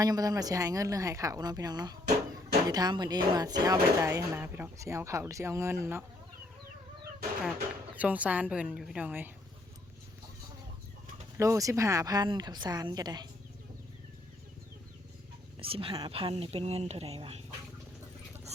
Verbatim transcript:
ยังบ่ทันว่าสิหายเงินเรื่องหายข่าวเนาะพี่น้องเนาะสิถามเพิ่นเองว่าสิเอาไปใดนะพี่น้องสิเอาข่าวหรือสิเอาเงินเนาะสงสารเพิ่นอยู่พี่น้องเอ้ยโลสิบห้าพันกับสารก็ได้สิบห้าพันนี่เป็นเงินเท่าไหร่วะ